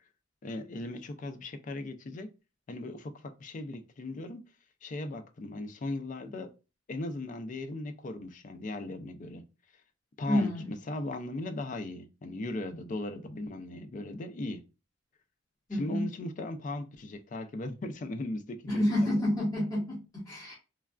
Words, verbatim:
E, elime çok az bir şey para geçecek. Hani böyle ufak ufak bir şey biriktireyim diyorum. Şeye baktım, hani son yıllarda en azından değerim ne korumuş yani diğerlerine göre. Pound Hmm. mesela bu anlamıyla daha iyi. Hani euroya da dolara da bilmem neye göre de iyi. Hı Şimdi onun hı. için muhtemelen pound düşecek takip edersen önümüzdeki günlerde.